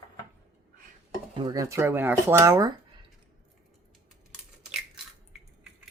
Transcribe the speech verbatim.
And we're going to throw in our flour.